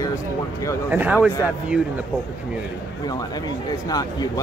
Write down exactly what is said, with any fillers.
to work together. And how is that viewed in the poker community? We don't. I mean, it's not viewed well.